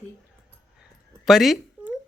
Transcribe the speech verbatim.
परी